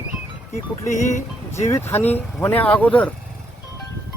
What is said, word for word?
की कुठलीही जीवितहानी होण्या अगोदर